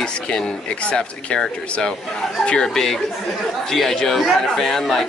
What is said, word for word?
can accept a character. So if you're a big G I Joe kind of fan, like